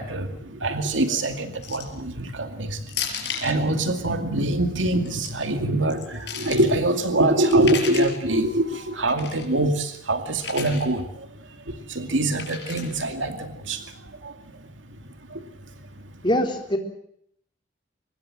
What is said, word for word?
uh, and six second that what movies will come next. And also for playing things, I remember I, I also watch how the player play, how they moves, how they score a goal. So these are the things I like the most. Yes, it